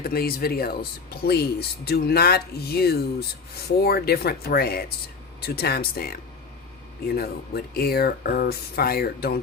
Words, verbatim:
in these videos, please do not use four different threads to timestamp. You know, with air, earth, fire. Don't